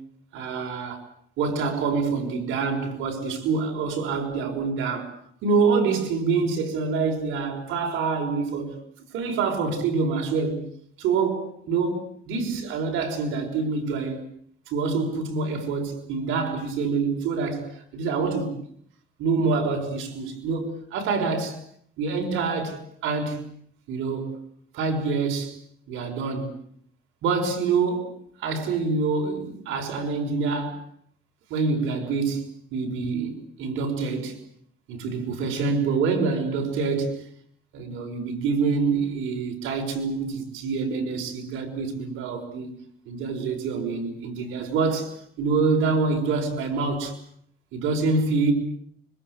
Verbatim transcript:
um water coming from the dam because the school also have their own dam. You know all these things being sectionalized, they are far far away from, very far from stadium as well. So you know this another thing that give me joy, to also put more effort in that particular ceremony so that at least I want to know more about the schools. You know after that we entered, and you know five years we are done. But you know I still you know as an engineer, when you graduate you will be inducted into the profession, but when you are inducted, you know you will be given a title which is G M N S C, graduate member of the Nigerian Society of En- Engineers. But you know that one is just by mouth, it doesn't feel